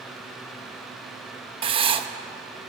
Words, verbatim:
(no speech)